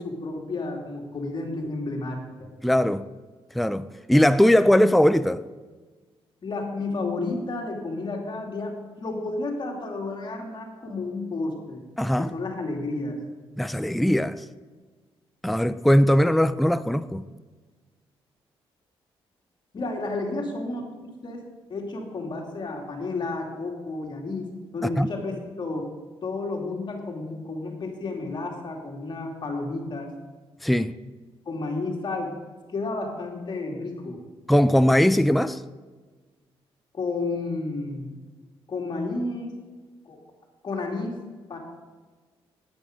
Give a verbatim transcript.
su propia como comida emblemática. Claro, claro. ¿Y la tuya cuál es favorita? La, mi favorita de comida candia, lo podría catalogar más como un postre, que Ajá. son las alegrías. Las alegrías. A ver, cuéntame, no las, no las conozco. Mira, las alegrías son unos dulces hechos con base a panela, coco y anís, donde Ajá. muchas veces lo, todo lo juntan con, con una especie de melaza, con unas palomitas, Sí. con maíz y sal. Queda bastante rico. ¿Con, con maíz y qué más? Con, con maíz, con, con anís, pa-